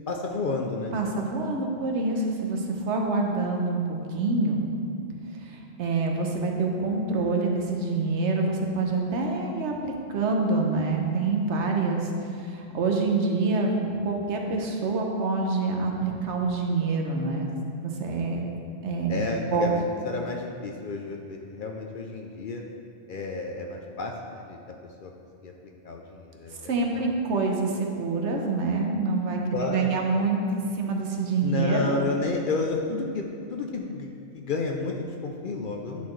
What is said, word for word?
Passa voando, né? Passa voando, por isso, se você for aguardando um pouquinho, eh, você vai ter o controle desse dinheiro, você pode até ir aplicando, né? Tem várias. Hoje em dia, qualquer pessoa pode aplicar o dinheiro, né? Você é, é, É, bom. antigamente isso era mais difícil, hoje hoje realmente hoje em dia é é mais fácil, né, de da pessoa conseguir aplicar o dinheiro, é Sempre verdade. em coisas seguras, né? Não vai querer Claro. ganhar muito em cima desse dinheiro. Não, eu nem eu eu tudo que tudo que que ganha muito eu desconfio logo.